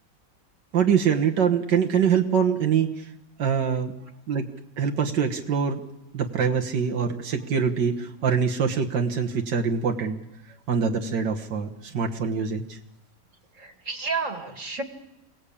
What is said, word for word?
What do you say on it? Or can you can you help on any uh, like help us to explore the privacy or security or any social concerns which are important on the other side of uh, smartphone usage? Yeah, sure.